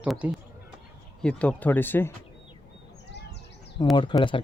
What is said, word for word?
तो ती ही तोप थोडीशी मोडखळ्यासारखी